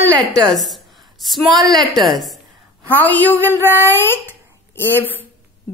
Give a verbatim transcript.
letters. Small letters. How you will write? If